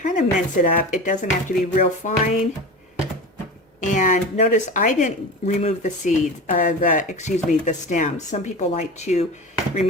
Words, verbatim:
kind of mince it up. It doesn't have to be real fine. And notice I didn't remove the seeds, uh, the, excuse me, the stems. Some people like to remove